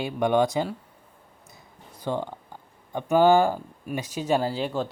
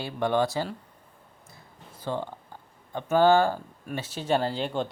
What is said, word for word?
ভালো আছেন। সো আপনারা নিশ্চয়ই জানেন যে গত